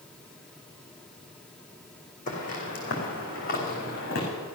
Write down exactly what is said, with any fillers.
(no speech)